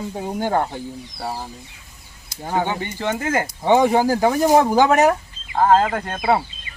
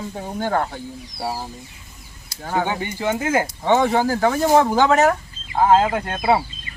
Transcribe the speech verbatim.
ઉને રાખો બીજ શાંતિ છે? હો શાંતિ. તમે જે ભૂલા પડ્યા? આ આયા હતા ક્ષેત્રમ.